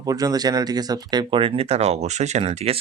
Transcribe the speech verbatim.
পর্যন্ত চ্যানেলটিকে সাবস্ক্রাইব করেননি তারা অবশ্যই চ্যানেলটিকে